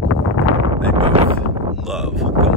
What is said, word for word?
I both love going